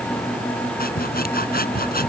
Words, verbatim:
(no speech)